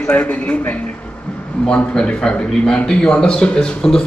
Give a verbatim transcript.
twenty-five degree magnitude. one hundred twenty-five degree magnitude. You understood is from the